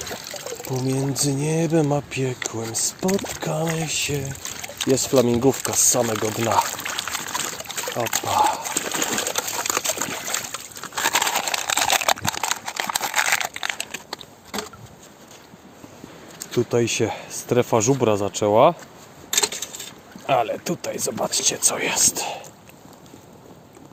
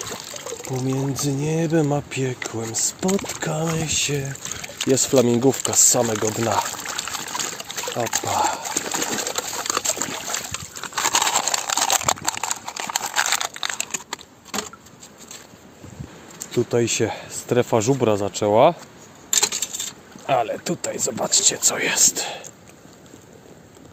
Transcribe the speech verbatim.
Pomiędzy niebem a piekłem spotkamy się. Jest flamingówka z samego dna. Opa. Tutaj się strefa żubra zaczęła. Ale tutaj zobaczcie, co jest.